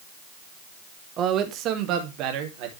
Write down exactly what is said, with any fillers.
Well, with some Bob better, I